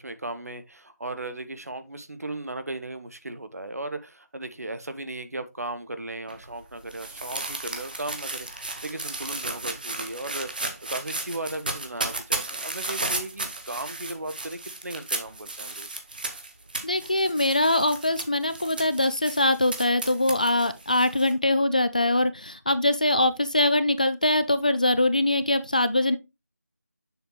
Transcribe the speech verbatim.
में, काम में और देखिए शौक में संतुलन बनाना कहीं न कहीं मुश्किल होता है। और देखिए ऐसा भी नहीं है कि आप काम कर लें और शौक ना करें और शौक भी कर लें और काम ना करें। देखिए संतुलन दोनों का ज़रूरी है और काफ़ी अच्छी बात है आप इसे बनाना भी चाहते हैं। अब वैसे ये बताइए कि काम की अगर बात करें कितने घंटे काम करते हैं आप रोज़? देखिए, मेरा ऑफ़िस मैंने आपको बताया दस से सात होता है, तो वो आ आठ घंटे हो जाता है। और अब जैसे ऑफ़िस से अगर निकलते हैं, तो फिर ज़रूरी नहीं है कि अब सात बजे